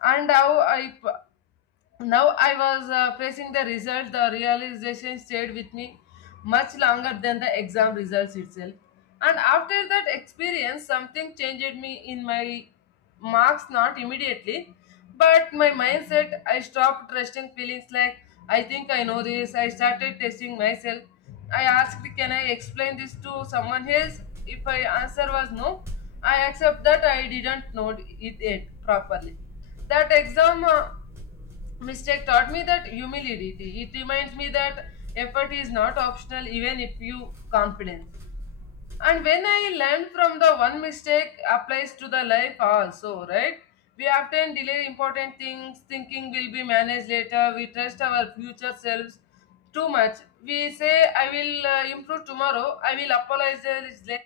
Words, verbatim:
And how I p- now I was uh, facing the result. The realization stayed with me much longer than the exam results itself. And after that experience, something changed me in my marks, not immediately, but my mindset. I stopped trusting feelings like I think I know this. I started testing myself. I asked, can I explain this to someone else? If my answer was no, I accept that I didn't know it yet properly. That exam uh, mistake taught me that humility. It reminds me that effort is not optional even if you confidence. And when I learned from the one mistake applies to the life also, right? We often delay important things, thinking will be managed later. We trust our future selves too much. We say, I will uh, improve tomorrow, I will apologize later.